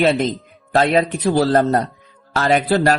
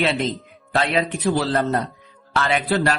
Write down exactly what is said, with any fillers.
নেই, তাই আর কিছু বললাম না। আর একজন